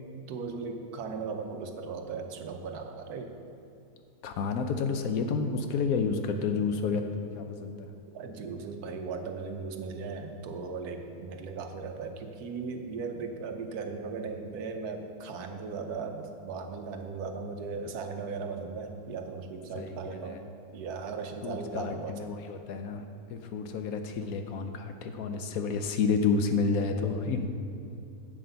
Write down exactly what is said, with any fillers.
तो इसमें खाने में ज़्यादा फोकस कर रहा होता है इंस्टेड ऑफ बनाना, राइट? खाना तो चलो सही है, तुम उसके लिए क्या यूज़ करते हो, जूस वगैरह क्या पसंद है? जूस भाई वाटरमेलन जूस मिल जाए तो लाइक मेरे लिए काफ़ी रहता है, क्योंकि यार देख अभी गर्मियों के टाइम पे मैं खाने से ज़्यादा, नॉर्मल खाने से ज़्यादा मुझे सैलड वगैरह पसंद है, या तो स्वीट सैलड सही खा कह लेता रहे हैं। हूँ या रशियन फ्रूट्स सैलड का खा लेता लड़ने में वही हूँ। होता है ना, फिर फ्रूट्स वगैरह छील ले कौन, काटे कौन, इससे बढ़िया सीधे जूस ही मिल जाए तो।